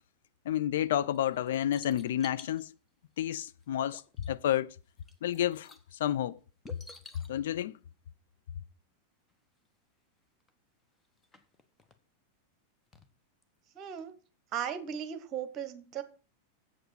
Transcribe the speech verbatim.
I mean, they talk about awareness and green actions. These small s- efforts will give some hope, don't you think? Hmm. I believe hope is the